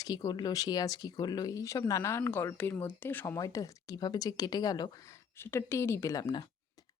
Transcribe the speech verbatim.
কী করলো, সে আজ কী করলো, এইসব নানান গল্পের মধ্যে সময়টা কীভাবে যে কেটে গেল সেটা টেরই পেলাম না।